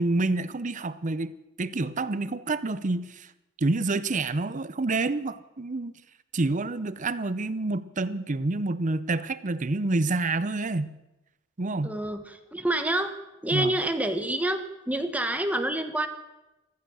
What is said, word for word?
mình lại không đi học về cái cái kiểu tóc đấy, mình không cắt được thì kiểu như giới trẻ nó lại không đến, hoặc chỉ có được ăn vào cái một tầng kiểu như một tệp khách là kiểu như người già thôi ấy, đúng không? Ừ. Nhưng mà nhá, như, như Vâng. em để ý nhá, những cái mà nó liên quan